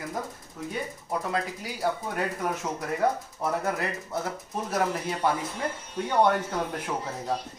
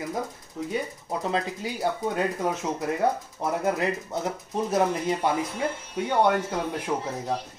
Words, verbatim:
अंदर, तो ये ऑटोमेटिकली आपको रेड कलर शो करेगा। और अगर रेड अगर फुल गर्म नहीं है पानी इसमें तो ये ऑरेंज कलर में शो करेगा।